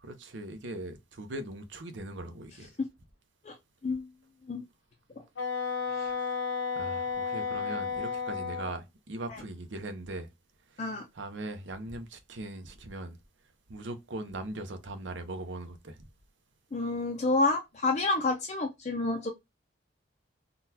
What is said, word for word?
그렇지. 이게 두 배 농축이 되는 거라고 이게. 아, 오케이. 그러면 이렇게까지 내가 입 아프게 얘기를 했는데 응. 다음에 양념치킨 시키면 무조건 남겨서 다음날에 먹어보는 거 어때? 음, 좋아. 밥이랑 같이 먹지 뭐. 저